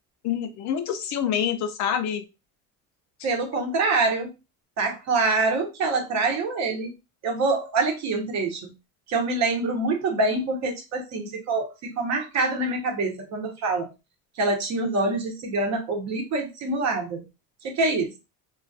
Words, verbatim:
mu- muito ciumento, sabe? Pelo contrário, tá claro que ela traiu ele. Eu vou. Olha aqui um trecho que eu me lembro muito bem, porque, tipo assim, ficou, ficou marcado na minha cabeça quando fala que ela tinha os olhos de cigana oblíqua e dissimulada. O que, que é isso?